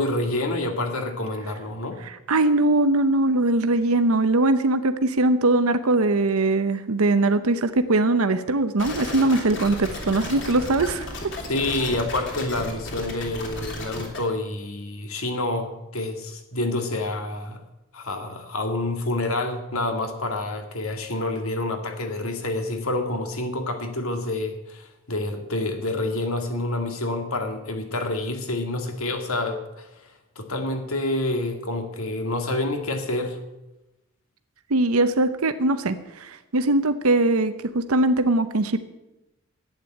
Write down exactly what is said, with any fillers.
el relleno y aparte recomendarlo, ¿no? Ay, no, no, no, lo del relleno. Y luego encima creo que hicieron todo un arco de, de Naruto y Sasuke cuidando un avestruz, ¿no? Eso no me sé el contexto, no sé si tú lo sabes. Sí, y aparte la misión de Naruto y Shino, que es yéndose a, a, a un funeral nada más para que a Shino le diera un ataque de risa y así fueron como cinco capítulos de, de, de, de relleno haciendo una misión para evitar reírse y no sé qué, o sea, totalmente como que no sabían ni qué hacer. Sí, o sea, que no sé. Yo siento que, que justamente como que en Shippuden